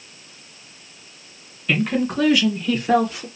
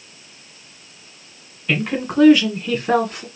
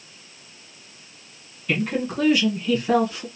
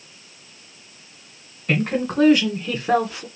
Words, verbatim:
In conclusion, he fell